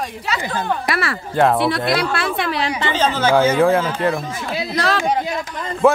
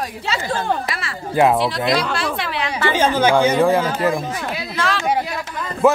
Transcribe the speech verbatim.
Cama, ya, si okay. no quieren panza, me dan panza. Yo ya no, Ay, yo ya no quiero. No,